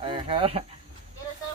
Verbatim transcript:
I had